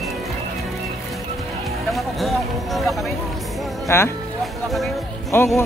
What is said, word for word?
Ha? Kuha kami. Oo, kuha.